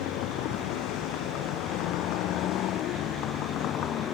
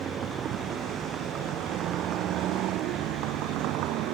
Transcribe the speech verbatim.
(no speech)